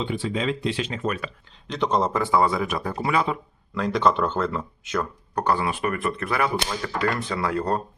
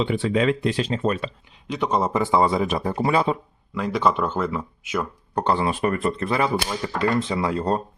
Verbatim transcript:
тридцять дев'ять тисячних вольта. Літокала перестала заряджати акумулятор. На індикаторах видно, що показано сто відсотків заряду. Давайте подивимося на його